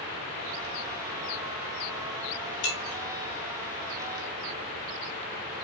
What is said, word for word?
(no speech)